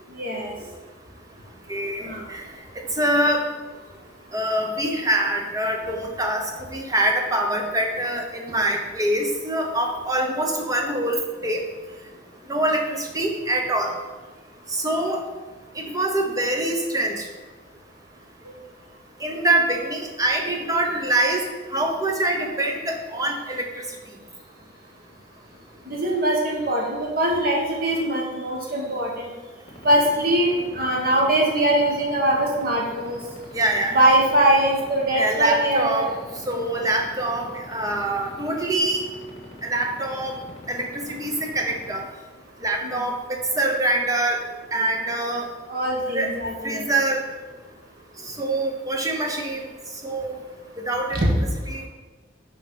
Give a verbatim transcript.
Yes. Okay. It's a uh, we had uh, don't ask. We had a power cut uh, in my place uh, of almost one whole day. No electricity at all. So it was a very strange. In the beginning, I did not realize how much I depend on electricity. This is most important because electricity is mo- most important. Firstly, uh, nowadays we are using our smartphones, Yeah, yeah. Wi-Fi, so Yeah, that's why we are. laptop. So laptop, uh, totally a laptop electricity से connect कर. Laptop, mixer grinder and uh, All these are freezer. So washing machine. So without electricity